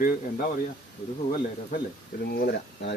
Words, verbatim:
എന്താ പറയാ, ഒരു സുഖല്ലേ, രസല്ലേ? ഒരു മൂന്നര നാല്